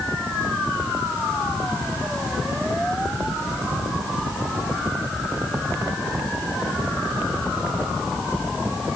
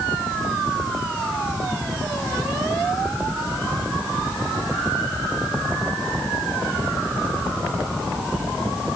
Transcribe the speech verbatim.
(no speech)